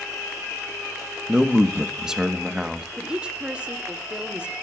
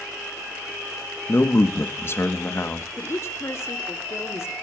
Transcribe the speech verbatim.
No movement was heard in the house. Could each person fulfill his